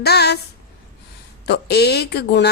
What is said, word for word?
दस। तो एक गुणा